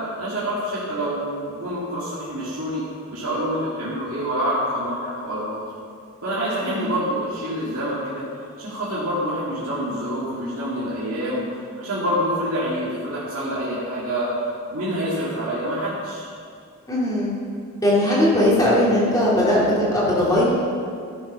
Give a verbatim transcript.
انا شغال في شركه، لو جم بكره الصبح يمشوني مش هقول لهم انتوا بتعملوا ايه ولا اعرف عنهم حوارات. فانا عايز احمي برضه اشيل الزمن كده عشان خاطر برضه الواحد مش ضامن الظروف مش ضامن الايام، عشان برضه افرض عيني افرض حصل لي اي حاجه مين هيصرف عليا؟ محدش. اهم. يعني حاجة كويسة أوي إن أنت بدأت تبقى بتغيّر